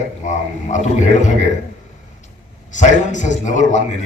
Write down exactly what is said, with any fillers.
ಅತುಲ್ ಹೇಳಿದ ಹಾಗೆ silence has never one any